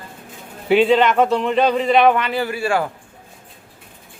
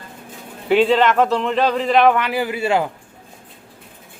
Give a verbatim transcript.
ফ্রিজে রাখো, তরমুজটাও ফ্রিজে রাখো, পানিও ফ্রিজে রাখো।